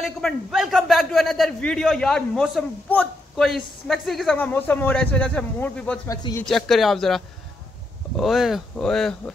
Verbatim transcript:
Welcome back to another video. यार मौसम बहुत कोई स्मैक्सी किस्म का मौसम हो रहा है, इस वजह से मूड भी बहुत स्मैक्सी। ये चेक करें आप जरा, ओए ओए